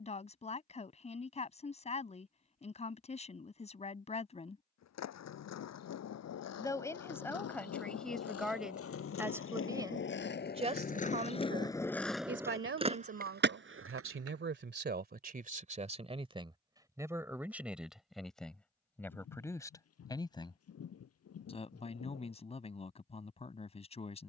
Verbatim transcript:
Dog's black coat handicaps him sadly in competition with his red brethren. Though in his own country he is regarded as plebeian, just common cur, he is by no means a mongrel. Perhaps he never of himself achieved success in anything, never originated anything, never produced anything. A by no means loving look upon the partner of his joys and